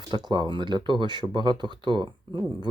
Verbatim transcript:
автоклавами для того, що багато хто, ну,